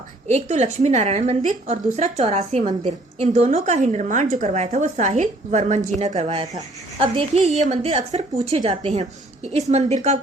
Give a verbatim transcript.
एक तो लक्ष्मी नारायण मंदिर और दूसरा चौरासी मंदिर। इन दोनों का ही निर्माण जो करवाया था वो साहिल वर्मन जी ने करवाया था। अब देखिए ये मंदिर अक्सर पूछे जाते हैं कि इस मंदिर का